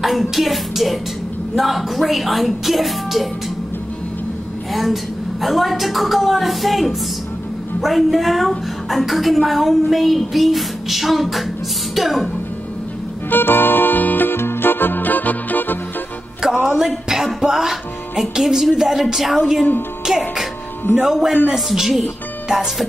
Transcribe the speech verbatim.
I'm gifted. Not great, I'm gifted. And I like to cook a lot of things. Right now, I'm cooking my homemade beef chunk stew. Garlic pepper, it gives you that Italian kick. No M S G, that's for